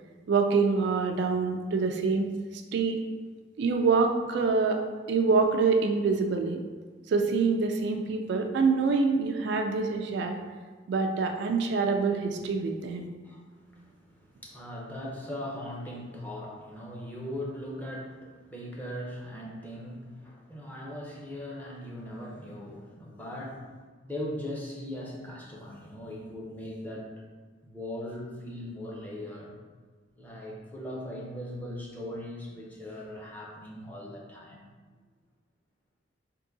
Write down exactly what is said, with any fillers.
walking uh, down to the same street you walk uh, you walked invisibly. So seeing the same people and knowing you have this shared but uh, unshareable history with them. Uh, that's a haunting thought. You know, you would look at bakers and think, you know, I was here and you never knew. You know, but they would just see as a customer. You know, it would make that wall feel more layered, like full of uh, invisible stories which are happening all the time.